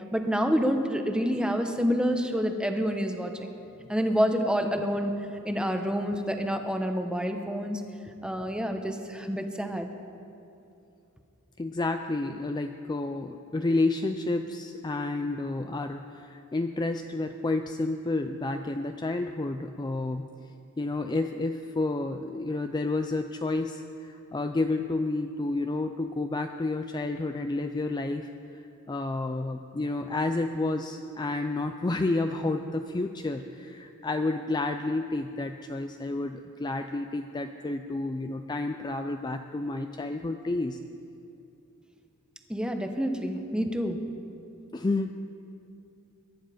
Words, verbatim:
But now we don't r- really have a similar show that everyone is watching, and then we watch it all alone in our rooms, with our- in our on our mobile phones. Uh, yeah, which is a bit sad. Exactly, uh, like uh, relationships and uh, our interests were quite simple back in the childhood. Uh, you know, if if uh, you know there was a choice uh, given to me to you know to go back to your childhood and live your life, uh, you know, as it was and not worry about the future, I would gladly take that choice. I would gladly take that will to you know time travel back to my childhood days. Yeah, definitely. Me too.